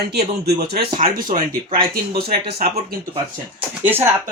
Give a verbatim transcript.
Warranty এবং দুই বছরের সার্ভিস ওয়ারেন্টি, প্রায় তিন বছরের একটা সাপোর্ট কিন্তু পাচ্ছেন। এছাড়া